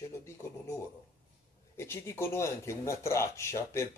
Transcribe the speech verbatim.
Ce lo dicono loro. E ci dicono anche una traccia per